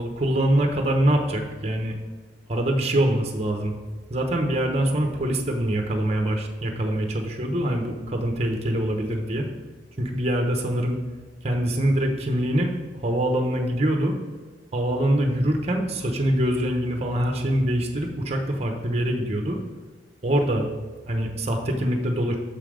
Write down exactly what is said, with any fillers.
kullanana kadar ne yapacak? Yani arada bir şey olması lazım. Zaten bir yerden sonra polis de bunu yakalamaya baş, yakalamaya çalışıyordu. Hani bu kadın tehlikeli olabilir diye. Çünkü bir yerde sanırım kendisinin direkt kimliğini havaalanına gidiyordu. Havaalanında yürürken saçını, göz rengini falan her şeyini değiştirip uçakla farklı bir yere gidiyordu. Orada hani sahte kimlikle